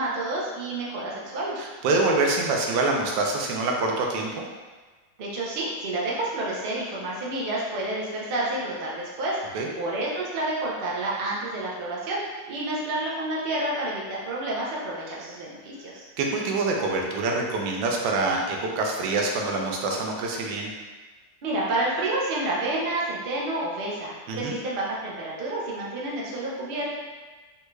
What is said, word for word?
a todos y mejoras sexuales. ¿Puede volverse invasiva la mostaza si no la corto a tiempo? De hecho, sí, si la dejas florecer y formar semillas, puede dispersarse y brotar después. ¿Ok? Por eso es clave cortarla antes de la floración y mezclarla con la tierra para evitar problemas y aprovechar sus beneficios. ¿Qué cultivo de cobertura recomiendas para épocas frías cuando la mostaza no crece bien? Mira, para el frío siembra avena, centeno o besa. Ujú. Resisten bajas temperaturas y mantienen el suelo cubierto.